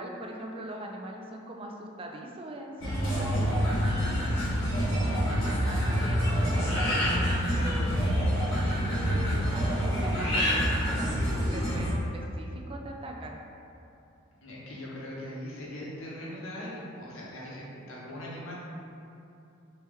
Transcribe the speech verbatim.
Por ejemplo, los animales son como asustadizos en específicos te atacan. Es que yo creo que ahí sería terrible daño. O sea, a ver, algún animal.